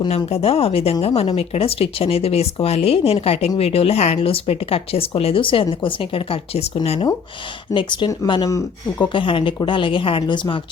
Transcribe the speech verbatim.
వేసుకున్నాం కదా ఆ విధంగా మనం ఇక్కడ స్టిచ్ అనేది వేసుకోవాలి. నేను కటింగ్ వీడియోలో హ్యాండ్ లూజ్ పెట్టి కట్ చేసుకోలేదు, సో అందుకోసం ఇక్కడ కట్ చేసుకున్నాను. నెక్స్ట్ మనం ఇంకొక హ్యాండ్ కూడా అలాగే హ్యాండ్ లూజ్ మార్క్